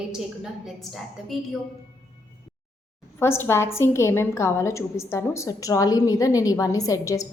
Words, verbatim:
Wait చేయకుండా let's start the video. First వ్యాక్సింగ్కి ఏమేమి కావాలో చూపిస్తాను. సో ట్రాలీ మీద నేను ఇవన్నీ సెట్ చేసి